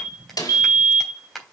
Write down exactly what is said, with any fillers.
(no speech)